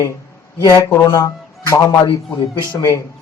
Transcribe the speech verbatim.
यह कोरोना महामारी पूरे विश्व में